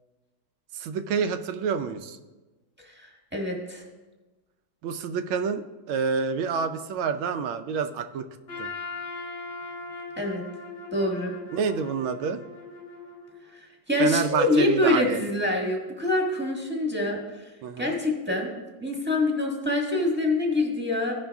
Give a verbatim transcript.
Sıdıka'yı hatırlıyor muyuz? Evet. Bu Sıdıka'nın e, bir abisi vardı ama biraz aklı kıttı. Evet. Doğru. Neydi bunun adı? Ya şimdi niye böyle diziler yok? Bu kadar konuşunca Hı-hı. gerçekten insan bir nostalji özlemine girdi ya.